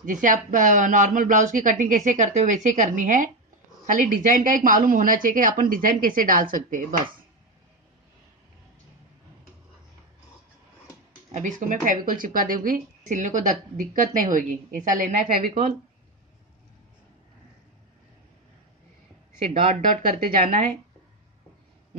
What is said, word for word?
जैसे आप normal blouse की कटिंग कैसे करते हो वैसे करनी है। खाली डिजाइन का एक मालूम होना चाहिए कि अपन डिजाइन कैसे डाल सकते हैं, बस। अब इसको मैं फेविकॉल चिपका दूंगी, सिलने को दिक्कत नहीं होगी। ऐसा लेना है फेविकॉल, इसे डॉट डॉट करते जाना है।